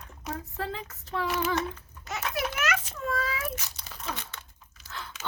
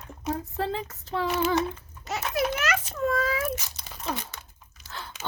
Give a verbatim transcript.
What's the next one? That's the next one. Oh.